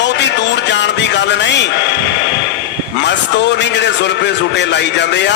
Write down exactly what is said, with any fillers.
ਬਹੁਤੀ ਦੂਰ ਜਾਣ ਦੀ ਗੱਲ ਨਹੀਂ। ਮਸਤੋ ਨਹੀਂ ਜਿਹੜੇ ਸੁਲਫੇ ਸੂਟੇ ਲਾਈ ਜਾਂਦੇ ਆ,